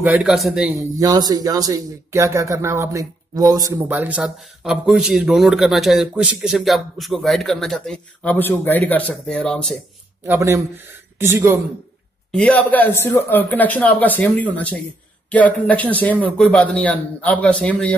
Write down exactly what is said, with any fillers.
Guide कर सकते हैं यहाँ से यहाँ से क्या क्या करना है आपने, वो उसके मोबाइल के साथ आप कोई चीज डाउनलोड करना चाहते हैं, किसी किस्म के आप उसको गाइड करना चाहते हैं, आप उसको गाइड कर सकते हैं आराम से। अपने किसी को ये आपका सिर्फ कनेक्शन आपका सेम नहीं होना चाहिए, क्या कनेक्शन सेम कोई बात नहीं है, आपका सेम नहीं है